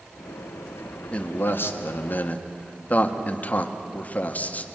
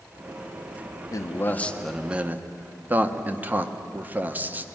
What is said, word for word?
In less than a minute, Doc and Tonk were fast